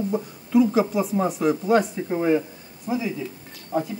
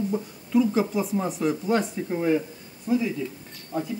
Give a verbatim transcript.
Трубка пластмассовая, пластиковая. Смотрите, а теперь